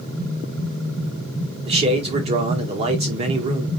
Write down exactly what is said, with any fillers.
The shades were drawn and the lights in many rooms